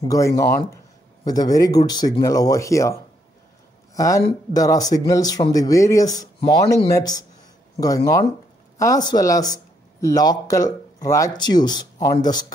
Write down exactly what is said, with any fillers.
going on with a very good signal over here. And there are signals from the various morning nets going on, as well as local RAG queues on the screen.